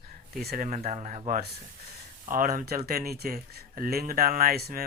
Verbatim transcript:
तीसरे में डालना है वर्ष। और हम चलते हैं नीचे, लिंग डालना है इसमें